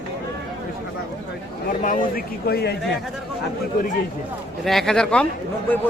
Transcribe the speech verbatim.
আমার মামুজি কি কই আইছে আর কি করি গেছে? এটা এক হাজার কম নব্বই।